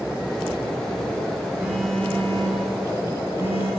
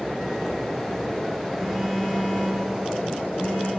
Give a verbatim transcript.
(no speech)